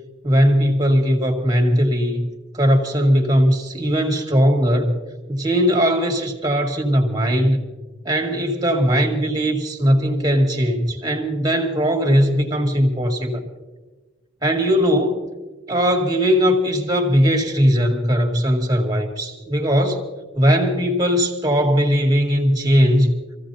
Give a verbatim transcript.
When people give up mentally, corruption becomes even stronger. Change always starts in the mind, and if the mind believes nothing can change, and then progress becomes impossible. And you know, uh, giving up is the biggest reason corruption survives. Because when people stop believing in change,